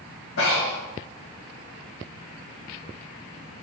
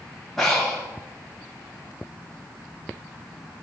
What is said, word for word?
(no speech)